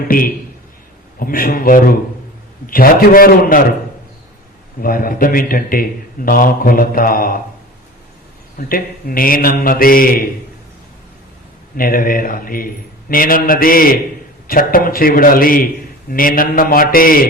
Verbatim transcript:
వంశం వారు జాతి వారు ఉన్నారు. వారి అర్థం ఏంటంటే నా కొలత అంటే నేనన్నదే నెరవేరాలి, నేనన్నదే చట్టం చేయబడాలి, నేనన్న మాటే